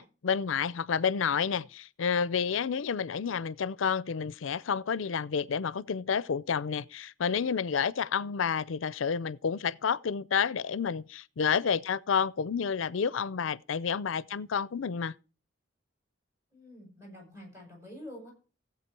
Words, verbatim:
Bên ngoại hoặc là bên nội nè, ờ, vì á nếu như mình ở nhà mình chăm con thì mình sẽ không có đi làm việc để mà có kinh tế phụ chồng nè. Còn nếu như mình gởi cho ông bà thì thật sự là mình cũng phải có kinh tế để mình gởi về cho con cũng như là biếu ông bà, tại vì ông bà chăm con của mình mà. Ừm, mình đồng hoàn toàn đồng ý luôn á.